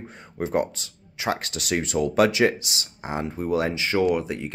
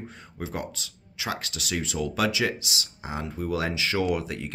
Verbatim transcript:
We've got tracks to suit all budgets, and we will ensure that you